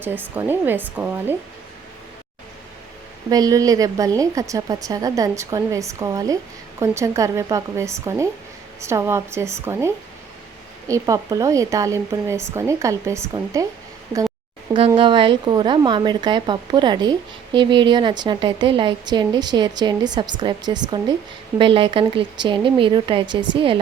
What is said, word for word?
చేసుకొని వేసుకోవాలి. వెల్లుల్లి రెబ్బల్ని కచ్చాపచ్చాగా దంచుకొని వేసుకోవాలి. కొంచెం కరివేపాకు వేసుకొని స్టవ్ ఆఫ్ చేసుకొని ఈ పప్పులో ఈ తాలింపును వేసుకొని కలిపేసుకుంటే గంగవాయిల్ కూర మామిడికాయ పప్పు రెడీ. ఈ వీడియో నచ్చినట్టయితే లైక్ చేయండి, షేర్ చేయండి, సబ్స్క్రైబ్ చేసుకోండి, బెల్ ఐకాన్ క్లిక్ చేయండి. మీరు ట్రై చేసి ఎలా